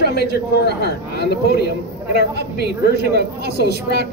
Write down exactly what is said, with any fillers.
Major Cora Hart on the podium in our upbeat version of Also Sprock